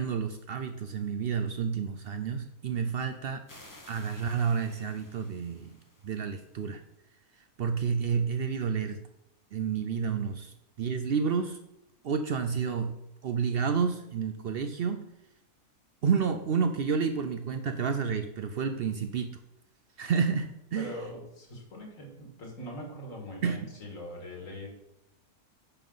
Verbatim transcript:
los hábitos en mi vida los últimos años y me falta agarrar ahora ese hábito de, de la lectura, porque he, he debido leer en mi vida unos diez libros, ocho han sido obligados en el colegio, uno, uno que yo leí por mi cuenta, te vas a reír, pero fue El Principito. Pero se supone que, pues no me acuerdo muy bien si lo logré leer,